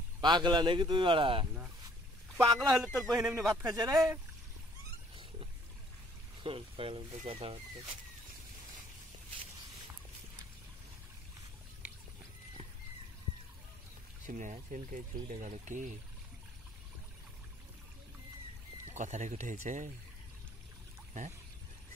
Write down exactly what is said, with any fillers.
পাগলা নাকি তুই বাড়া? না পাগলা হলে তোর বহিন এমনি ভাত খাচ্ছে রে। পাগলা তো কথা হচ্ছে। সিমনে সেনকে চুইটা গেল কি কথা রেখে উঠেছে? হ্যাঁ